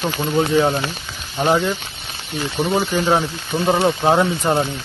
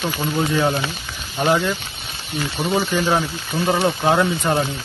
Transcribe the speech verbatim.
కొనుగోలు చేయాలని, అలాగే ఈ కొనుగోలు కేంద్రానికి తొందరలో ప్రారంభించాలని